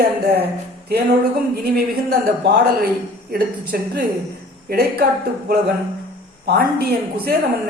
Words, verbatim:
அந்த தேனொழுகும் இனிமை மிகுந்த அந்த பாடலை எடுத்து சென்று இடைக்காட்டு புலவன் பாண்டியன் குசேல மன்னன்